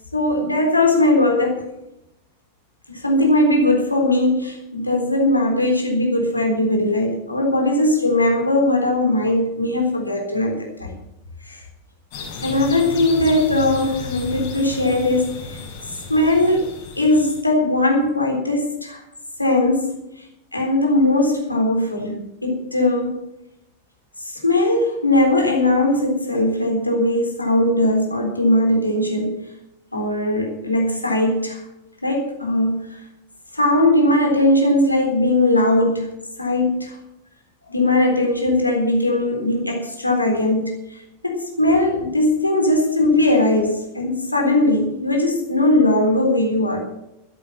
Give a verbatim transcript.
So that's how smell works. That something might be good for me, doesn't matter, it should be good for everybody, right? Our bodies just remember what our mind may have forgotten at that time. Another thing that uh, I wanted to share is smell is that one quietest sense and the most powerful. It uh, Smell never announces itself like the way sound does or demand attention or like sight. Like uh, sound demand attentions like being loud, sight demand attentions like becoming being extravagant. And smell, these things just simply arise and suddenly you are just no longer where you are.